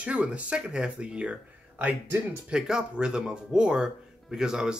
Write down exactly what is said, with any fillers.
two, in the second half of the year, I didn't pick up Rhythm of War because I was